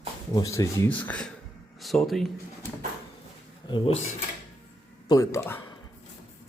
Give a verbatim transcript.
Ось цей диск сотий. Ось плита.